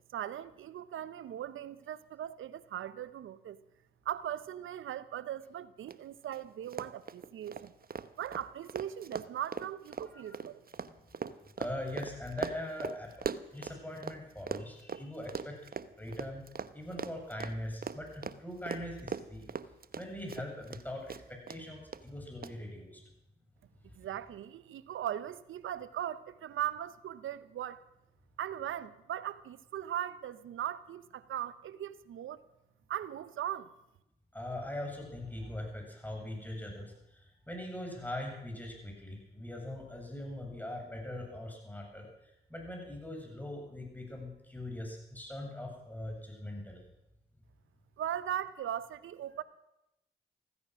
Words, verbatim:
Silent ego can be more dangerous because it is harder to notice. A person may help others, but deep inside they want appreciation. When appreciation does not come, ego feels heavy. Uh, yes, and then uh, disappointment follows. Ego expects return even for kindness, but true kindness is free. When we help without expectations, ego slowly reduced. Exactly, ego always keep a record. It remembers who did what and when. But a peaceful heart does not keeps account. It gives more and moves on. Uh, I also think ego affects how we judge others. When ego is high, we judge quickly. We assume, assume we are better or smarter. But when ego is low, we become curious instead of uh, judgmental. Well, that curiosity opens